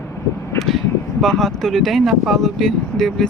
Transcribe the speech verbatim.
багато людей на палубі дивляться.